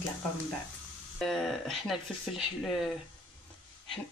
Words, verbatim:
نتلاقاو من بعد. حنا الفلفل